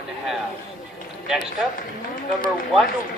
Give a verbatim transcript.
and a half. Next up, number one